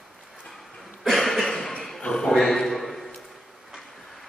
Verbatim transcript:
Odpověď.